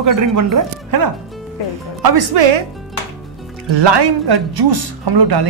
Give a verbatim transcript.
का ड्रिंक बन रहा है, है ना। अब इसमें लाइम जूस हम लोग डालेंगे।